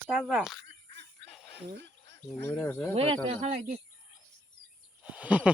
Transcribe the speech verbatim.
Ça va. Mira, ça. Mira, ça va.